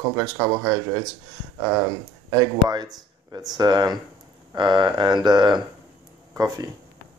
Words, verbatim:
complex carbohydrates, um, egg whites with um, uh, and uh, coffee.